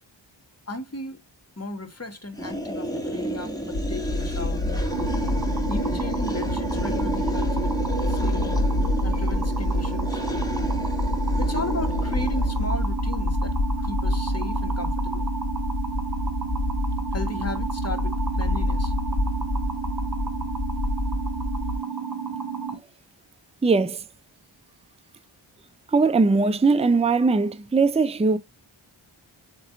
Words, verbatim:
I feel more refreshed and active after cleaning up but taking a shower too. Even changing bed sheets regularly helps with sleep and prevents skin issues. It's all about creating small routines that keep us safe and comfortable. Healthy habits start with cleanliness. Yes, our emotional environment plays a huge